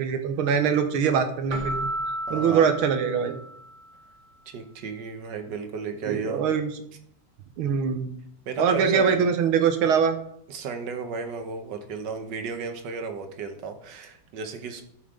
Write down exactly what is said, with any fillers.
लिए, तुमको नए नए लोग चाहिए बात करने के लिए, उनको थोड़ा अच्छा लगेगा भाई। ठीक ठीक है भाई, बिल्कुल लेके आइए। और और क्या क्या भाई तूने संडे को इसके अलावा? संडे को भाई मैं वो बहुत खेलता हूँ, वीडियो गेम्स वगैरह बहुत खेलता हूँ, जैसे कि